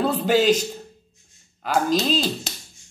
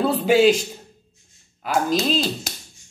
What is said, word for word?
Os bestas. A mim...